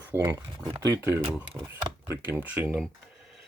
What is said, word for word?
фон вкрутити ось таким чином.